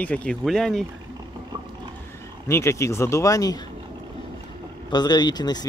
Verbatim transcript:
Никаких гуляний, никаких задуваний, поздравительных свидетелей.